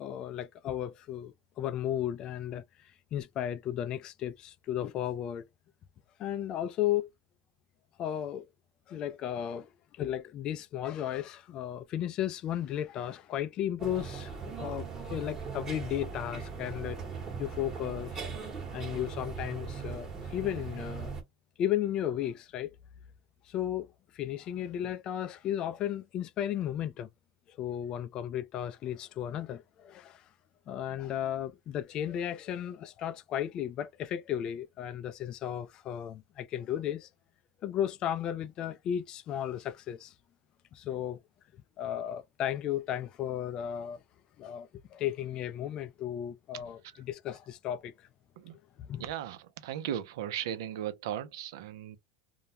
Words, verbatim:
uh, like our our mood and uh, inspired to the next steps to the forward. And also uh, like uh, like these small joys uh, finishes one delayed task quietly improves uh, like everyday task, and uh, you focus, and you sometimes uh, even uh, even in your weeks, right? So finishing a delayed task is often inspiring momentum. So one complete task leads to another, and uh, the chain reaction starts quietly but effectively, and the sense of uh, I can do this uh, grows stronger with the each small success. So uh, thank you thank for uh, uh, taking a moment to uh, discuss this topic. Yeah, thank you for sharing your thoughts, and